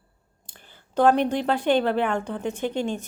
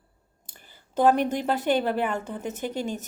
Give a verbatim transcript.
তো আমি দুই পাশে এইভাবে আলতো হাতে ছেঁকে নিচ্ছি।